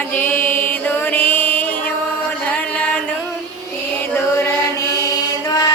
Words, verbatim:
જે દોરે